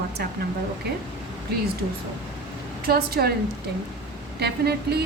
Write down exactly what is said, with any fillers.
WhatsApp number. Okay, please do so. Trust your instinct. Definitely